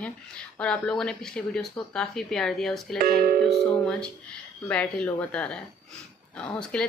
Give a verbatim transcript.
हैं। और आप लोगों ने पिछले वीडियोस को काफ़ी प्यार दिया, उसके लिए thank you so much. Battery low बता रहा है, उसके लिए